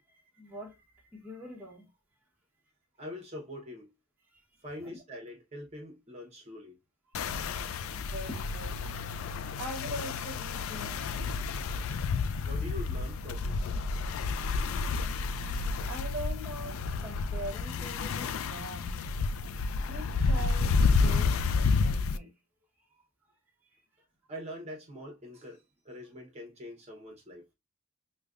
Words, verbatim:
What you will do? I will support him, find his talent, help him learn slowly. Very good. I will also do the same. What do you learn from him? I learned that comparing people is wrong. Each child grows differently. I learned that small encouragement can change someone's life.